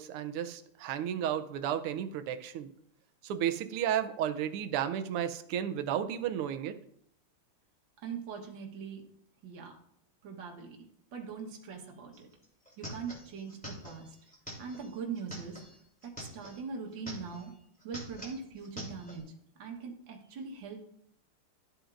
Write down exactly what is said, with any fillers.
and just hanging out without any protection. So basically, I have already damaged my skin without even knowing it. Unfortunately, yeah, probably. But don't stress about it. You can't change the past. And the good news is that starting a routine now will prevent future damage and can actually help